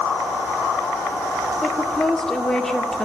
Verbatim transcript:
They proposed a wager of